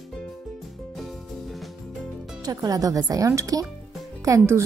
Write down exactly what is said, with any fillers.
Czekoladowe zajączki. Ten duży